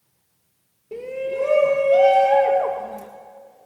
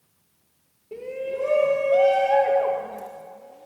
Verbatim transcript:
(no speech)